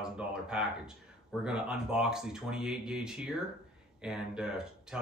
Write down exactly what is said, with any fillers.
one thousand dollar package. We're going to unbox the twenty-eight gauge here and uh, tell